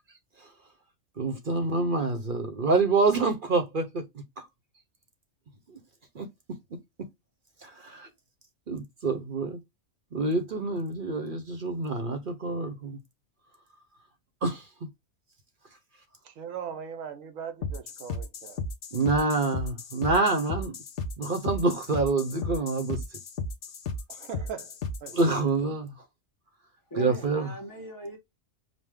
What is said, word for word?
گفتم من معذرت ولی بازم کاورت میکنم. روی تو نمیری یا یه چشم ننه تو کار کن. چرا آمه یه معنی بدی داشت کاور کرد؟ نه نه من میخواستم دختر بازی کنم عباسی به خدا قیافه